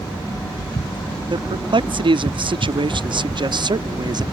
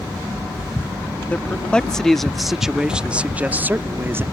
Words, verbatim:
The perplexities of the situation suggest certain ways of